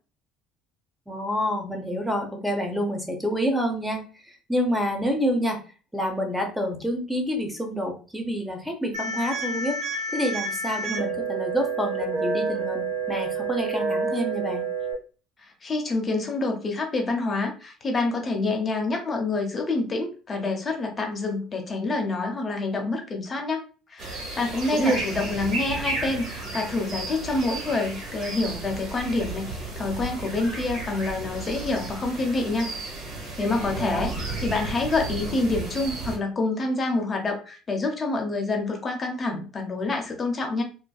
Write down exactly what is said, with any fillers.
Ồ, mình hiểu rồi, ok bạn luôn, mình sẽ chú ý hơn nha. Nhưng mà nếu như nha, là mình đã từng chứng kiến cái việc xung đột chỉ vì là khác biệt văn hóa thôi á, thế thì làm sao để mà mình có thể là góp phần làm dịu đi tình hình mà không có gây căng thẳng thêm nha bạn? Khi chứng kiến xung đột vì khác biệt văn hóa thì bạn có thể nhẹ nhàng nhắc mọi người giữ bình tĩnh và đề xuất là tạm dừng để tránh lời nói hoặc là hành động mất kiểm soát nhé. Bạn cũng nên Cũng là được. chủ động lắng nghe hai bên và thử giải thích cho mỗi người cái hiểu về cái quan điểm này, thói quen của bên kia bằng lời nói dễ hiểu và không thiên vị nha. Nếu mà có thể ấy, thì bạn hãy gợi ý tìm điểm chung hoặc là cùng tham gia một hoạt động để giúp cho mọi người dần vượt qua căng thẳng và nối lại sự tôn trọng nha.